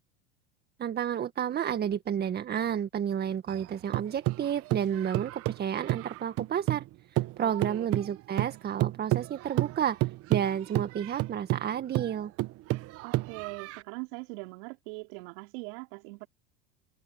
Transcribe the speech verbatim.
Tantangan utama ada di pendanaan, penilaian kualitas yang objektif, dan membangun kepercayaan antar pelaku pasar. Program lebih sukses kalau prosesnya terbuka dan semua pihak merasa adil. Oke, sekarang saya sudah mengerti. Terima kasih ya atas informasi.